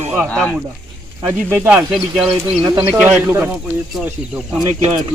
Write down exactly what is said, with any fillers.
અજીતભાઈ તો આવશે બિચારો, એ તો એને તમે કહેવાય એટલું તમે કહેવાય એટલું